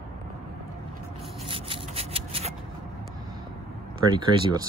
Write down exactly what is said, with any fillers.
Pretty crazy what's